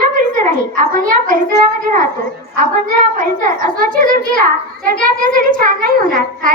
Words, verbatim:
परिसर आहे, आपण या परिसरामध्ये राहतो. आपण जर हा परिसर अस्वच्छ जर केला तर ते आपल्यासाठी छान नाही होणार.